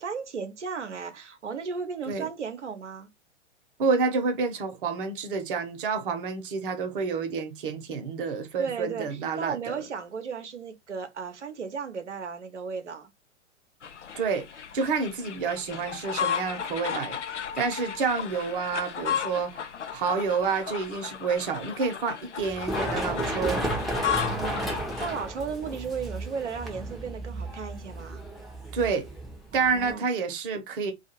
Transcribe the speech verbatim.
番茄酱哎，哦，那就会变成酸对。甜口吗？不过它就会变成黄焖鸡的酱，你知道黄焖鸡它都会有一点甜甜的、酸对对，酸的、辣但我没有辣的。想过居然是那个，呃，番茄酱给带来的那个味道。对，就看你自己比较喜欢吃什么样的口味吧。但是酱油啊，比如说蚝油啊，这一定是不会少，你可以放一点点的老抽。放老抽的目的是为什么？是为了让颜色变得更好看一些吗？对，当然了，它也是可以